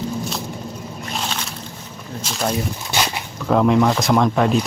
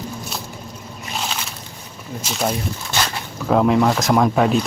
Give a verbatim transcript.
Dito tayo. Baka may mga kasamaan pa dito.